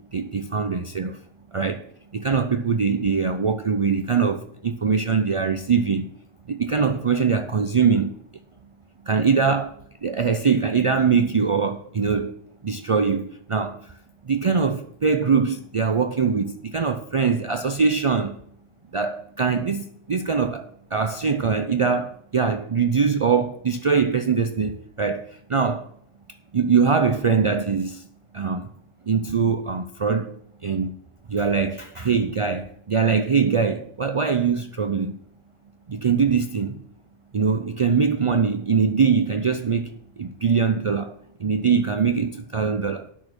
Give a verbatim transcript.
they, they found themselves. All right, the kind of people they, they are working with, the kind of information they are receiving, the, the kind of information they are consuming can either, as I say, can either make you or you know destroy you. Now, the kind of peer groups they are working with, the kind of friends, the association that can this this kind of uh, strain can either yeah reduce or destroy a person's destiny. Right now, you, you have a friend that is um into um fraud, and you are like, hey guy, they are like, hey guy, why, why are you struggling? You can do this thing. You know, you can make money in a day. You can just make a billion dollar in a day. You can make a two thousand dollar.